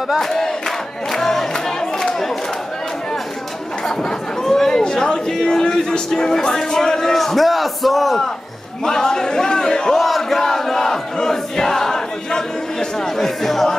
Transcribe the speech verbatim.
Жалкие людишки, вы всего лишь мясо органов, друзья.